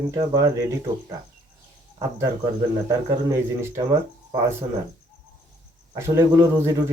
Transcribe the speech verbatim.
টা বা রেডি টোপটা আবদার করবেন না, তার কারণ এই জিনিসটা আমার পার্সোনাল। আসলে এগুলো রুজি রুটি